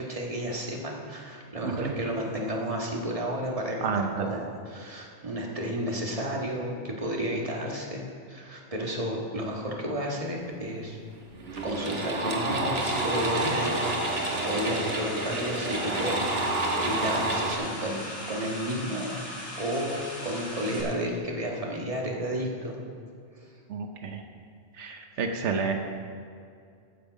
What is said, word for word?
fecha de que ya sepan, lo mejor es que lo mantengamos así por ahora para evitar ah, como un estrés innecesario que podría evitarse. Pero eso, lo mejor que voy a hacer es, es consultar con un psicólogo, podría preguntarle si puedo evitar una sesión con, con él mismo o con un colega de él que vea familiares de adictos. Ok, excelente.